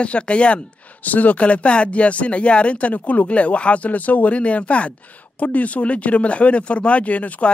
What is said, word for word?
shaqeeyaan sidoo kale Fahad Yaasiin ayaa arintani ku lug leh waxaas la soo warinayaan Fahad qudhiisu la jiro madaxweyne Farmaajo inuu isku